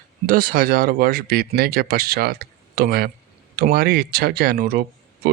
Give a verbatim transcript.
दस हजार वर्ष बीतने के पश्चात तुम्हें तुम्हारी इच्छा के अनुरूप